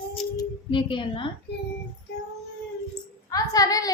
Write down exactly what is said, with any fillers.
నీకేలా సరే